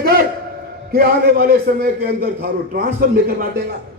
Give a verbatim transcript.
कि आने वाले समय के अंदर थारो ट्रांसफर लेकर आ देगा।